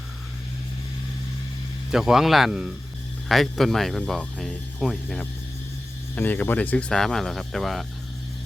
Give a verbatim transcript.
เจ้าของร้านขายต้นไม้เพิ่นบอกให้ห้วยนะครับอันนี้ก็บ่ได้ศึกษามาหรอกครับแต่ว่า